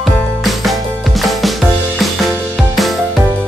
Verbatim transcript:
(no speech)